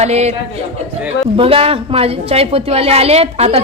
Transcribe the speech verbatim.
आले बघा, माझे चायपत्तीवाले आलेत. आता